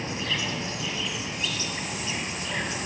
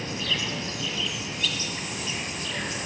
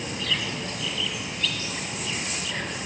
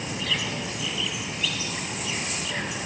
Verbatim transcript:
(no speech)